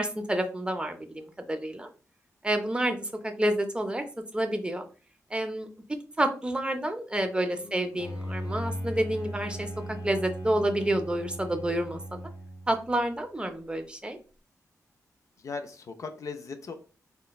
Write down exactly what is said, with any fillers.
Mersin tarafında var bildiğim kadarıyla. Eee, bunlar da sokak lezzeti olarak satılabiliyor. Emm, peki tatlılardan, eee, böyle sevdiğin var mı? Aslında dediğin gibi her şey sokak lezzeti de olabiliyor doyursa da doyurmasa da. Tatlılardan var mı böyle bir şey? Yani, sokak lezzeti